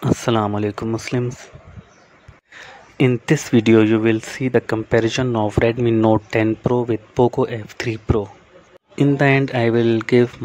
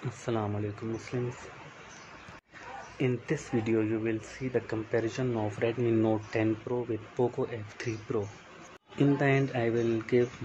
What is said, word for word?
Assalamu alaikum Muslims. In this video you will see the comparison of Redmi Note ten Pro with Poco F three Pro. In the end I will give